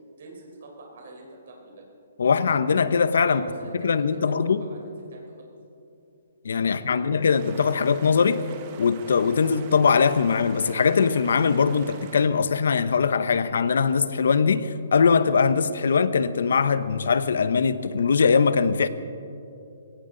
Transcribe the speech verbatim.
تنزل تطبّق على اللي أنت بتاكله ده، هو إحنا عندنا كده فعلًا، بس بس الفكرة إن أنت تنزل تطبّق برضه بقى، تنزل تعمل خطة. يعني إحنا عندنا كده أنت بتاخد حاجات نظري وت وتنزل تطبّق عليها في المعامل، بس الحاجات اللي في المعامل برضه أنت بتتكلم، أصل إحنا يعني هاقول لك على حاجة، إحنا عندنا هندسة حلوان دي قبل ما تبقى هندسة حلوان كانت المعهد مش عارف الألماني للتكنولوجيا أيام ما كان في